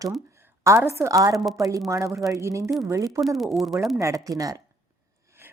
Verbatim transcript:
மற்றும் அரசு ஆரம்ப பள்ளி மாணவர்கள் இணைந்து விழிப்புணர்வு ஊர்வலம் நடத்தினர்.